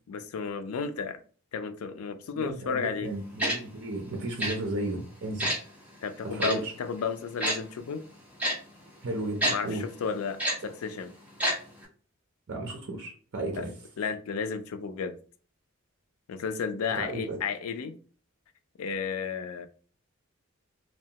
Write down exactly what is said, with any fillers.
بس م ممتع، أنت كنت مبسوط وأنت ممتع بتتفرّج عليه. جدًا، جميل ما فيش مسلسل زيه، انسى. طب ما تاخد بقى حصلش. تاخد بقى مسلسل لازم تشوفه، حلو جدًا، ما أعرفش قُل. شُفته والّا لأ Succession. لأ ما شفتوش، بتاع إيه طيب؟ لأ أنت لازم تشوفه بجد. المسلسل ده بتاع إيه عائ طيب؟ عائلي آآ